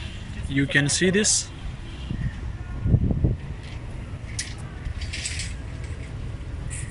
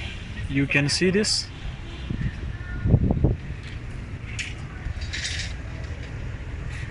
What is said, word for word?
You can see this.